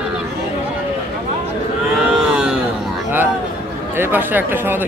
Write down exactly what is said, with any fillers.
আর এই পাশে একটা সমাধি